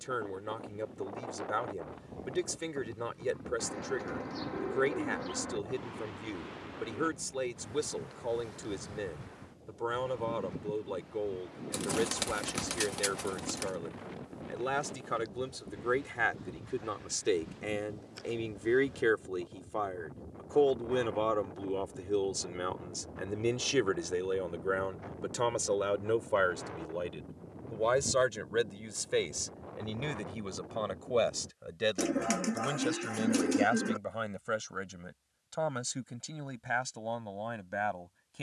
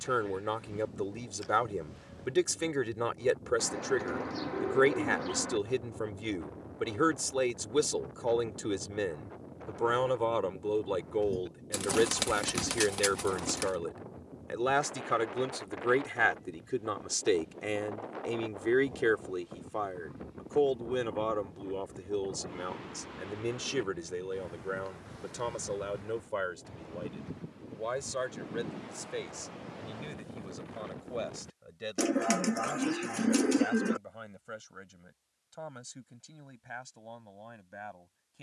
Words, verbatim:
turn were knocking up the leaves about him, but Dick's finger did not yet press the trigger. The great hat was still hidden from view, but he heard Slade's whistle calling to his men. The brown of autumn glowed like gold, and the red splashes here and there burned scarlet. At last he caught a glimpse of the great hat that he could not mistake, and, aiming very carefully, he fired. A cold wind of autumn blew off the hills and mountains, and the men shivered as they lay on the ground, but Thomas allowed no fires to be lighted. The wise sergeant read the youth's face, and he knew that he was upon a quest, a deadly one. The Winchester men were gasping behind the fresh regiment. Thomas, who continually passed along the line of battle,